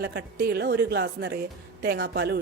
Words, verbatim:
നല്ല കട്ടിയുള്ള ഒരു ഗ്ലാസ് നിറയെ തേങ്ങാപ്പാൽ